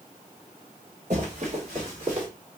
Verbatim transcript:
(no speech)